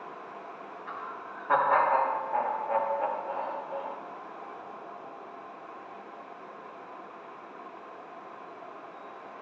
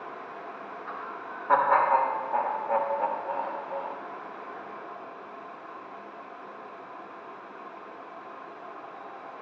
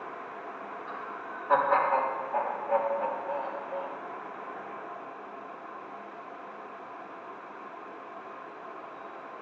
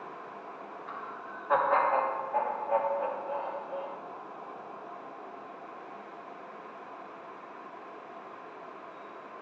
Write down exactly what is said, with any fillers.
(no speech)